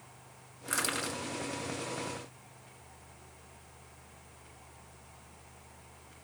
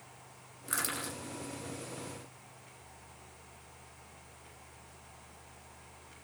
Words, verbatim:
(no speech)